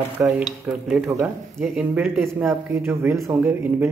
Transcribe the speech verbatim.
आपका एक प्लेट होगा। ये इनबिल्ट इसमें आपकी जो व्हील्स होंगे इनबिल्ट